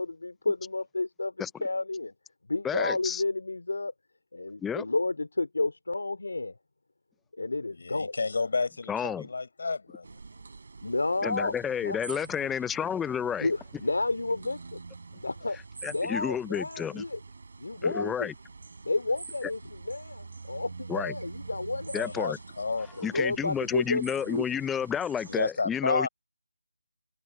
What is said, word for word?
to be putting them up their stuff in county and beating all his enemies up. And yep. the Lord just took your strong hand and it is yeah, gone. You can't go back to the gone. Jimmy like that, bro. No. And that, hey, that left hand ain't as strong as the right. Now you a victim. Now you a victim. You right. They want that issue now. Oh, yeah. Right. You got one hand. That part. Oh, you can't do much when you nub when you nubbed out like that. You know.